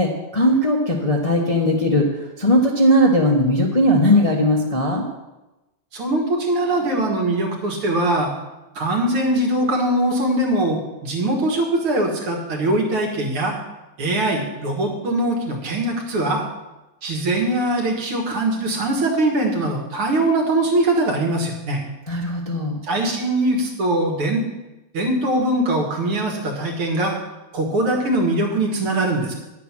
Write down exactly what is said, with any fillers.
観光客が体験できるその土地ならではの魅力には何がありますか？その土地ならではの魅力としては、完全自動化の農村でも地元食材を使った料理体験や エーアイ、ロボット農機の見学ツアー、自然や歴史を感じる散策イベントなど多様な楽しみ方がありますよね。なるほど。最新技術と伝伝統文化を組み合わせた体験がここだけの魅力につながるんです。